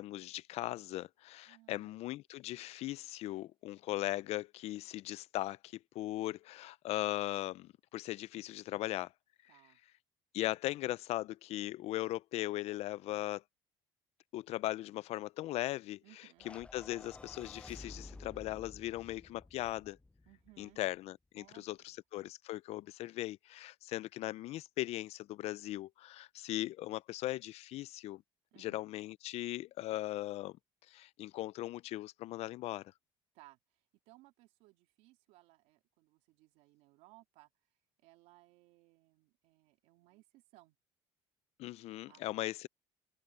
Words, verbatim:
anos de casa, é Hum. muito difícil um colega que se destaque por, hã, por ser difícil de trabalhar. Tá. E é até engraçado que o europeu ele leva o trabalho de uma forma tão leve, que Uhum. muitas vezes as pessoas difíceis de se trabalhar, elas viram meio que uma piada Uhum. interna entre os outros Ótimo. setores, que foi o que eu observei. Sendo que na minha experiência do Brasil, se uma pessoa é difícil, Hum. geralmente, hã, encontram motivos pra mandá-la embora. Tá. Então uma pessoa difícil, ela é quando você diz aí na Europa, ela é é é uma exceção. Uhum. É A uma exce